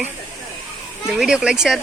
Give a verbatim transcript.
இந்த வீடியோக்கு like share